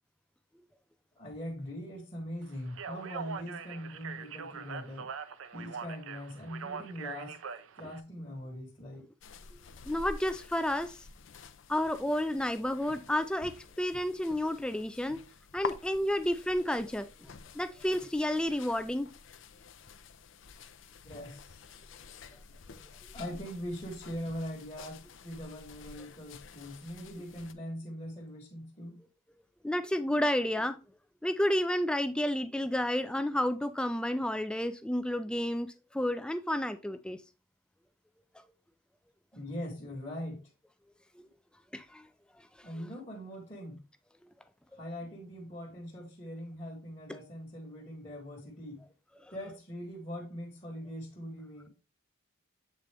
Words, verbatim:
I agree, it's amazing Yeah, how we don't want to do holidays anything can to bring scare your people children. That's the together, last thing we teach want to do. kindness, We and don't want to create scare last, anybody. lasting memories. Like, Not just for us, our old neighborhood also experience a new tradition and enjoy different culture. That feels really rewarding. yes, I think we should share our ideas with our neighborhood schools. Maybe they can plan similar celebrations too. That's a good idea. We could even write a little guide on how to combine holidays, include games, food, and fun activities. Yes, you're right. And you know, one more thing, highlighting the importance of sharing, helping others, and celebrating diversity. That's really what makes holidays truly mean.